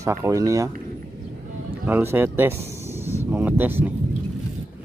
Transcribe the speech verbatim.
sako ini ya. Lalu saya tes, mau ngetes nih.